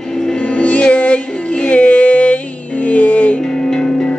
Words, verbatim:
Yeah, yeah, yeah.